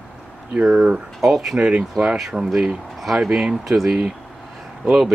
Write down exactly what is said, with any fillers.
your alternating flash from the high beam to the low beam.